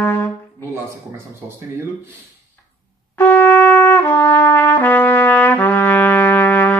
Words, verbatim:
No Lá você começa no Sol sustenido.